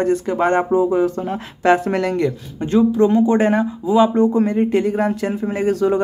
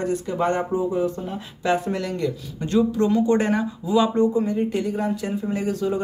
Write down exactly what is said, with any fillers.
जिसके बाद आप लोगों को दोस्तों ना पैसे मिलेंगे। जो प्रोमो कोड है ना वो आप लोगों को मेरी टेलीग्राम चैनल पे मिलेगा। जो लोग